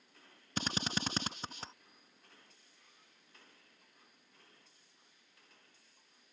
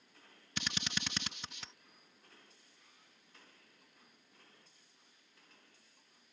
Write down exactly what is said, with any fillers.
(no speech)